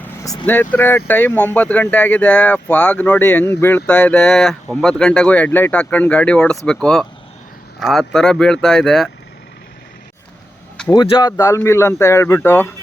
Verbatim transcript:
ಸ್ನೇಹಿತರೆ, ಟೈಮ್ ಒಂಬತ್ತು ಗಂಟೆ ಆಗಿದೆ. ಫಾಗ್ ನೋಡಿ ಹೆಂಗೆ ಬೀಳ್ತಾ ಇದೆ. ಒಂಬತ್ತು ಗಂಟೆಗೂ ಹೆಡ್ಲೈಟ್ ಹಾಕ್ಕೊಂಡು ಗಾಡಿ ಓಡಿಸ್ಬೇಕು, ಆ ಥರ ಬೀಳ್ತಾ ಇದೆ. ಪೂಜಾ ದಾಲ್ ಮಿಲ್ ಅಂತ ಹೇಳ್ಬಿಟ್ಟು